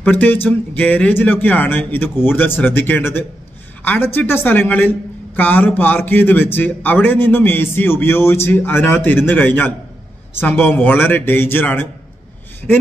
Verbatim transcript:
പ്രത്യേകിച്ചും ഗാരേജിലൊക്കെയാണ് ഇത് കൂടുതൽ ശ്രദ്ധിക്കേണ്ടത്. അടച്ചിട്ട സ്ഥലങ്ങളിൽ കാറ് പാർക്ക് ചെയ്ത് വെച്ച് അവിടെ നിന്നും എ സി ഉപയോഗിച്ച് അതിനകത്ത് ഇരുന്ന് കഴിഞ്ഞാൽ സംഭവം വളരെ ഡേഞ്ചറാണ്.